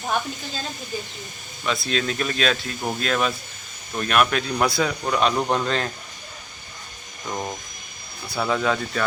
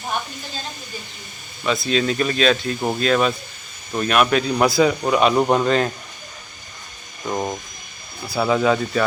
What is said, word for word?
भाप निकल गया ना फिर देखिए। बस ये निकल गया, ठीक हो गया बस। तो यहाँ पे जी मसर और आलू बन रहे हैं, तो मसाला जहाज़ तैयार